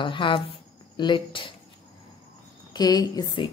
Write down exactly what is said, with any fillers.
have let K is equal